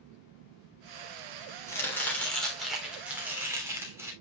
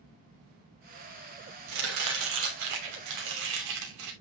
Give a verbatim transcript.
(no speech)